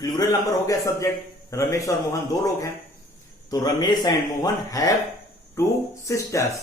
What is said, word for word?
Plural number हो गया subject, Ramesh और मोहन दो लोग हैं, तो Ramesh and Mohan have two sisters.